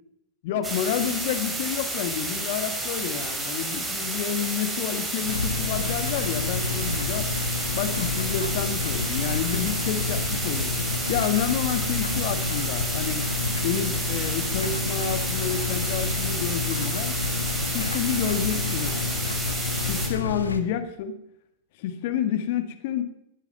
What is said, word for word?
Yok, moral bozacak bir şey yok bence. Bir hayat böyle yani. Yani bir nesi var, iki nesi var derler ya. Ben o yüzden başka bir şey göstermiş oldum. Yani bir bir tek yapmış oldum. Ya önemli olan şey şu aslında. Hani benim e, çalışma hayatımda ve kendi hayatımda gördüğümde sistemi göreceksin yani. Sistemi anlayacaksın. Sistemin dışına çıkın.